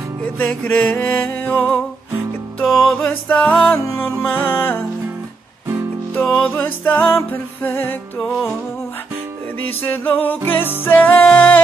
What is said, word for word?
que te creo, que todo es tan normal, que todo es tan perfecto. Me dices lo que sé.